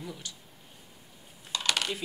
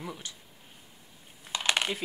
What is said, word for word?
mood.